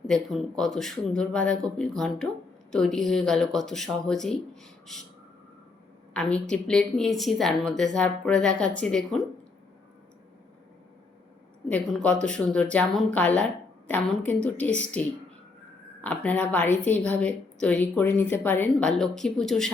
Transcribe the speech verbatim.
দেখুন কত সুন্দর বাঁধাকপির ঘন্ট তৈরি হয়ে গেল কত সহজেই। আমি একটি প্লেট নিয়েছি, তার মধ্যে সার্ভ করে দেখাচ্ছি। দেখুন দেখুন কত সুন্দর, যেমন কালার তেমন কিন্তু টেস্টি। আপনারা বাড়িতে এইভাবে তৈরি করে নিতে পারেন বা লক্ষ্মী পুজোর